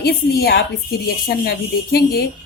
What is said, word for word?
इसलिए आप इसके रिएक्शन में अभी देखेंगे